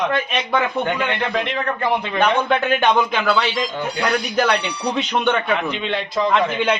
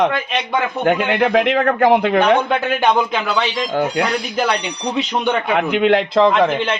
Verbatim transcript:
একবারে দেখেন এটা ব্যাটারি ব্যাকআপ কেমন থাকবে ডাবল ব্যাটারি ডাবল ক্যামেরা ভাই এটা চারিদিক দিয়ে লাইটিং খুবই সুন্দর একটা আট জিবি লাইট সহকারে আট জিবি লাইট